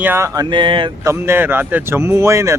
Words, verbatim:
અને તમને રાતે જમવું હોય ને